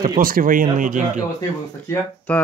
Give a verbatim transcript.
Это послевоенные деньги. Так.